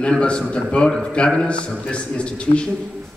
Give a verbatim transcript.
Members of the Board of Governors of this institution,